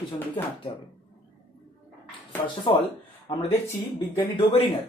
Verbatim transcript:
পিছন দিকে হাঁটতে হবে। ফার্স্ট অফ অল আমরা দেখছি বিজ্ঞানী ডোবেরিঙ্গার